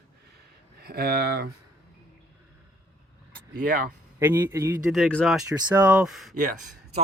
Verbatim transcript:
Uh, yeah. And you you did the exhaust yourself? Yes.